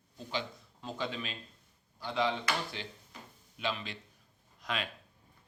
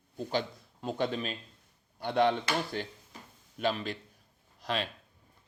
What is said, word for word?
मुकदमे अदालतों से लंबित हैं।